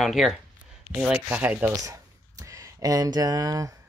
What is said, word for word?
around here. They like to hide those. And uh,